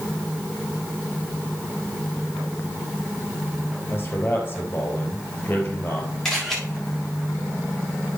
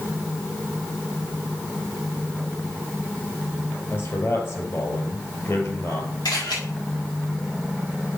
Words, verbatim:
As for that, said Balin, go do not.